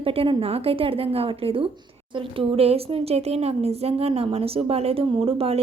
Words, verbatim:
పెట్టానో నాకైతే అర్థం కావట్లేదు. అసలు టూ డేస్ నుంచి అయితే నాకు నిజంగా నా మనసు బాగాలేదు, మూడు బాగాలేదు.